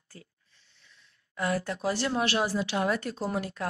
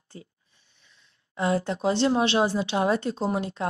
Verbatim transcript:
Takođe može označavati komunikaciju